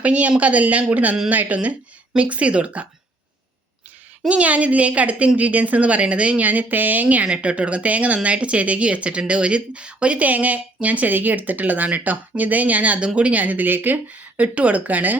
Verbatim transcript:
അപ്പം ഇനി നമുക്കതെല്ലാം കൂടി നന്നായിട്ടൊന്ന് മിക്സ് ചെയ്ത് കൊടുക്കാം. ഇനി ഞാനിതിലേക്ക് അടുത്ത ഇൻഗ്രീഡിയൻസ് എന്ന് പറയുന്നത് ഞാൻ തേങ്ങയാണ് ഇട്ട് ഇട്ട് കൊടുക്കുന്നത്. തേങ്ങ നന്നായിട്ട് ചിരകി വെച്ചിട്ടുണ്ട്. ഒരു ഒരു തേങ്ങ ഞാൻ ചിരകി എടുത്തിട്ടുള്ളതാണ് കേട്ടോ. ഇത് ഞാൻ അതും കൂടി ഞാനിതിലേക്ക് ഇട്ട് കൊടുക്കുകയാണ്.